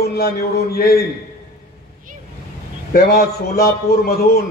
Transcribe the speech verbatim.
निवडून येईल तेव्हा सोलापूर मधून